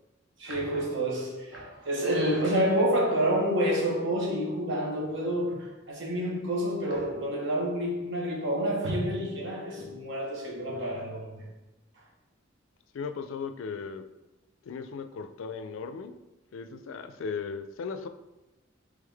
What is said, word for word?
Sí, justo es, es el, o sea, me puedo fracturar un hueso, puedo seguir jugando, puedo hacer mil cosas, pero donde me da un grip, una gripa o una fiebre ligera es muerte segura para el hombre. Sí me ha pasado que tienes una cortada enorme, y dices, ah, se sana